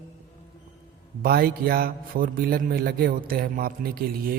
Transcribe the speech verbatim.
Bike या four wheeler में लगे होते हैं मापने के लिए।